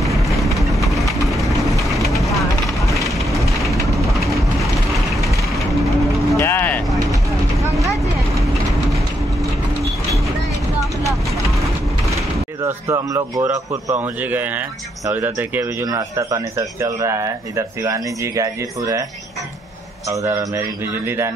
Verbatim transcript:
क्या है? दोस्तों हम लोग गोरखपुर पहुंच गए हैं और इधर देखिए अभी जो नाश्ता पानी सब चल रहा है। इधर शिवानी जी गाजीपुर है और उधर मेरी बिजली रानी